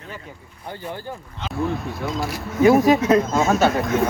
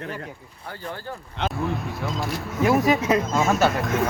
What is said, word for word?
આવી જાવ આવી જાવ ને ફૂલ પીસ અમારી એવું છે હા હંતા ટકા